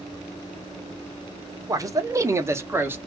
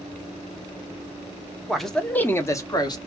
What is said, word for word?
What is the meaning of this gross